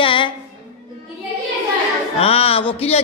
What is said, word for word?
क्या है? हाँ वो क्रिया